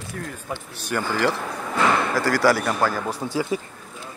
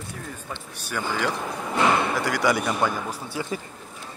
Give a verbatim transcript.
Всем привет! Это Виталий, компания Boston Technic.